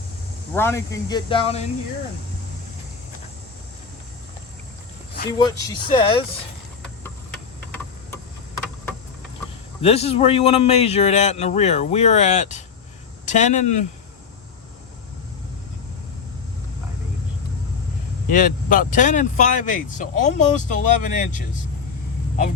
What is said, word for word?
Ronnie can get down in here and see what she says. This is where you want to measure it at in the rear. We are at ten and five eighths. Yeah, about ten and five eighths, so almost eleven inches.